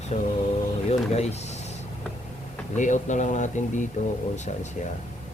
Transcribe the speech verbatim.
So yun guys, layout na lang natin dito kung saan siya